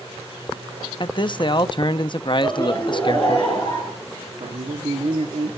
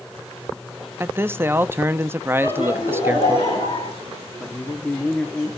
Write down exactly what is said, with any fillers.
At this they all turned in surprise to look at the Scarecrow.